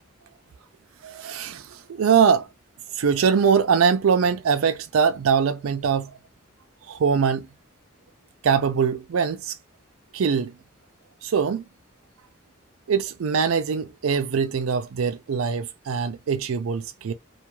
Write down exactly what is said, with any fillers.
Yeah, future more unemployment affects the development of human capable when skilled. So it's managing everything of their life and achievable skill.